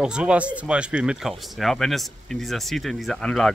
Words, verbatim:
auch sowas zum Beispiel mitkaufst. Ja, wenn es in dieser Seite, in dieser Anlage